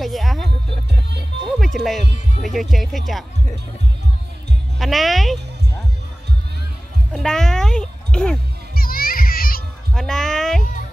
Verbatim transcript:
bây giờ á ô bây giờ làm bây giờ chơi thế chả anh ấy anh ấy anh ấy